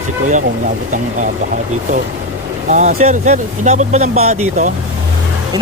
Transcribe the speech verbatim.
Si kuya kung inabot ng uh, baha dito. Ah, uh, sir, sir, inabot ba ng baha dito?